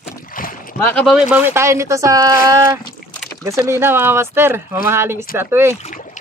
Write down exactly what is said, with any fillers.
Makakabawi-bawi tayo nito sa gasolina mga master. Mamahaling isda to eh.